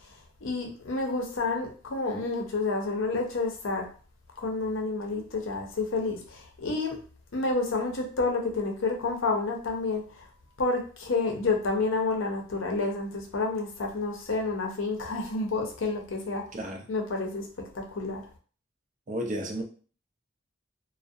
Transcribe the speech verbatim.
Y me gustan como mucho, o sea, solo el hecho de estar con un animalito ya estoy feliz. Y me gusta mucho todo lo que tiene que ver con fauna también, porque yo también amo la naturaleza, entonces para mí estar, no sé, en una finca, en un bosque, en lo que sea, Claro. me parece espectacular. Oye, hace